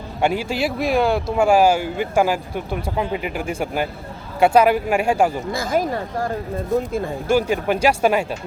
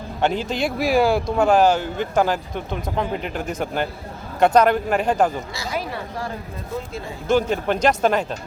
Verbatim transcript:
आणि इथं एक बी तुम्हाला विकताना तुमचा कॉम्पिटिटर दिसत नाही का? चारा विकणारे आहेत अजून? नाही आहे ना, चारा विकणारे दोन तीन आहे, दोन तीन पण जास्त नाहीत.